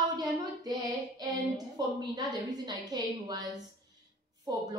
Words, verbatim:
They are not there, and yeah. for me now the reason I came was for